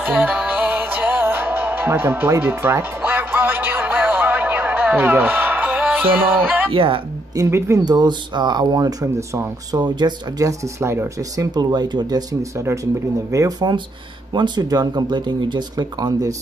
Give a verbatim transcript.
Might can play the track. There you go. So now, yeah, in between those, uh, I want to trim the song. So just adjust the sliders. A simple way to adjusting the sliders in between the waveforms. Once you're done completing, you just click on this